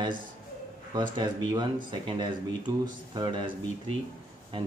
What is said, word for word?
as first as B one, second as B two, third as B three, and